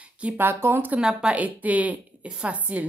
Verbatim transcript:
qui par contre n'a pas été facile.